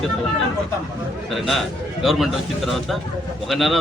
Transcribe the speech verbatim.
సరేనా? గవర్నమెంట్ వచ్చిన తర్వాత ఒక నెల